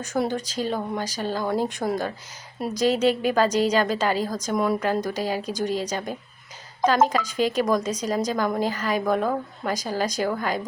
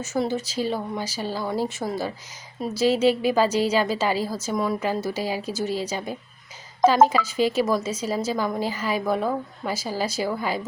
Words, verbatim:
সুন্দর ছিল মাশাআল্লাহ, অনেক সুন্দর। যেই দেখবে বা যেই যাবে তারই হচ্ছে মন প্রাণ দুটাই আর কি জুড়িয়ে যাবে। তো আমি কাশফিয়াকে বলতেছিলাম যে মামুনি হাই বলো, মাশাআল্লাহ সেও হাই